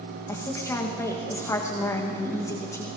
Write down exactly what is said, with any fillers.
A six-strand braid is hard to learn and easy to teach.